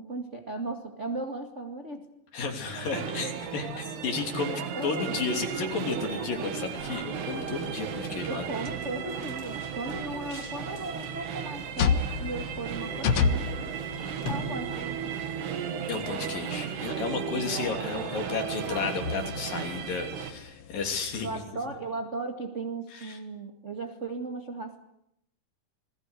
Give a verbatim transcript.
Pão de queijo. É o, nosso, é o meu lanche favorito. E a gente come tipo, todo dia. Assim, você comia todo dia quando você estava aqui? Eu como todo dia pão de queijo. Eu como todo dia. Quando não é quando eu não tenho mais tempo, meu esposo não come. É o pão de queijo. É uma coisa assim, é o, é o prato de entrada, é o prato de saída. É assim. Eu adoro, eu adoro que tem um, um- eu já fui numa churrascaria